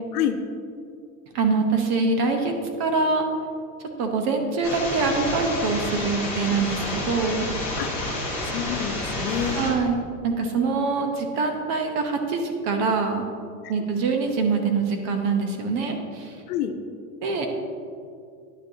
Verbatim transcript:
はい。あの、私、来月からちょっと午前中だけアルバイトをする予定なんですけど、あ、そうなんですね。はい。なんかその時間帯がはちじから、えっと、じゅうにじまでの時間なんですよね。はい。で